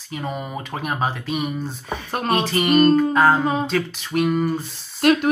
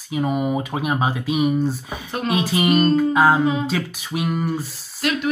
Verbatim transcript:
you know, talking about the things, eating um, dipped wings. Dipped